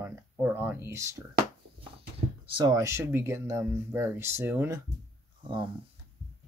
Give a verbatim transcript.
on, or on Easter. So I should be getting them very soon. Um,